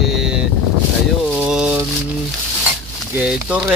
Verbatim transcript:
Ayun, Gatorade.